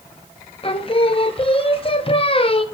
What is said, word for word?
I'm gonna be so bright.